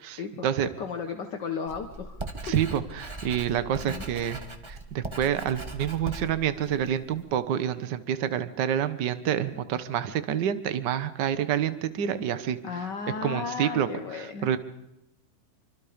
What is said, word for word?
Sí, po, Entonces, como lo que pasa con los autos. sí, po, y la cosa es que después al mismo funcionamiento se calienta un poco y donde se empieza a calentar el ambiente, el motor más se calienta y más aire caliente tira y así. Es como un Ah, ciclo, qué po, buena. porque